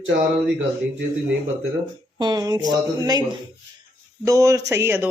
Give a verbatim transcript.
ਚਾਰ ਵਾਲੀ ਦੀ ਗੱਲ ਨਹੀਂ, ਜੇ ਤੁਸੀਂ ਨਹੀਂ ਵਰਤੇਗਾ ਹੂੰ ਨਹੀਂ ਦੋ ਸਹੀ ਆ। ਦੋ